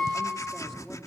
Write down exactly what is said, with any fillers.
Understand what